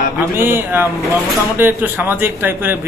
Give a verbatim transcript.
আমি মোটামুটি একটু সামাজিক টাইপের